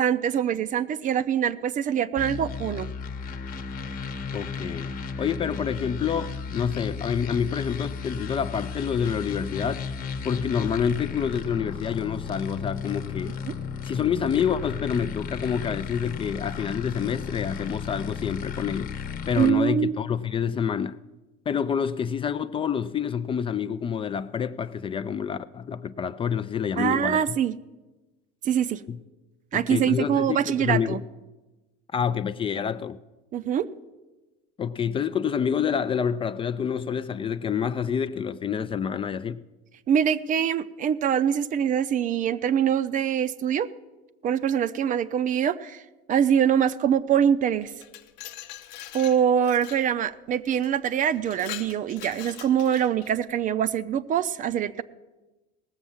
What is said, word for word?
antes o meses antes y a la final pues se salía con algo o no. Ok. Oye, pero por ejemplo, no sé, a mí, a mí por ejemplo, entiendo la parte de los de la universidad, porque normalmente con los de la universidad yo no salgo, o sea, como que sí son mis amigos, pues, pero me toca como que a veces de que a finales de semestre hacemos algo siempre con ellos, pero no de que todos los fines de semana. Pero con los que sí salgo todos los fines son como mis amigos como de la prepa, que sería como la, la preparatoria, no sé si la llaman igual Ah, allá. sí. Sí, sí, sí. Ok, Aquí se dice entonces no sé como si con tus amigos. bachillerato. Ah, ok, bachillerato. Ujú. Ok, entonces con tus amigos de la, de la preparatoria tú no sueles salir de que más así, de que los fines de semana y así. Mire que en todas mis experiencias y en términos de estudio, con las personas que más he convivido, ha sido nomás como por interés. Por, ¿qué se llama? Me piden una tarea, yo la envío y ya. Esa es como la única cercanía, o hacer grupos, hacer el tra-